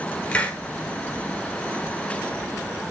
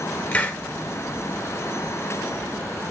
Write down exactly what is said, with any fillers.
(no speech)